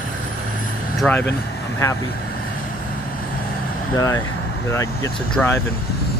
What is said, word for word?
driving. I'm happy that I that I get to drive and